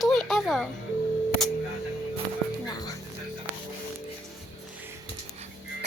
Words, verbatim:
toy ever. Now,